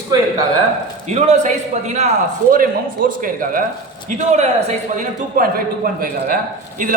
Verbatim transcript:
ஸ்கொயருக்காக. இதோட சைஸ் பார்த்தீங்கன்னா four MM four ஸ்கொயருக்காக. இதோட சைஸ் பார்த்தீங்கன்னா two point five two point ஃபைவ்க்காக. இதில்